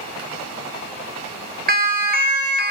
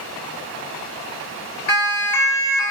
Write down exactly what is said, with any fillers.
(no speech)